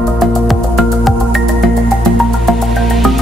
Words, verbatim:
(no speech)